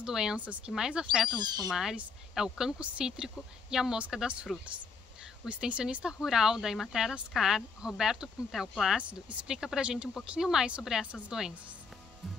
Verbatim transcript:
As doenças que mais afetam os pomares é o cancro cítrico e a mosca das frutas. O extensionista rural da Emater Ascar, Roberto Puntel Plácido, explica pra gente um pouquinho mais sobre essas doenças.